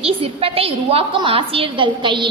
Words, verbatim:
இச்சிற்பத்தை உருவாக்கும் ஆசிரியர்கள் கையில்